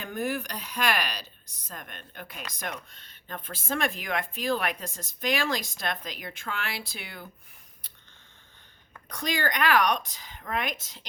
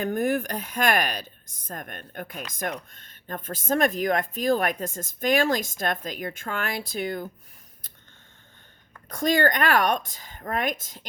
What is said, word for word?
move ahead. Seven. Okay, so now for some of you, I feel like this is family stuff that you're trying to clear out, right?